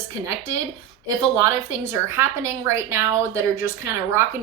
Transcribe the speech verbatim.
disconnected. If a lot of things are happening right now that are just kind of rocking